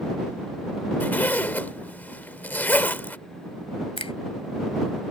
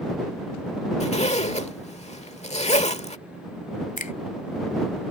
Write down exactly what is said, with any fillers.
(no speech)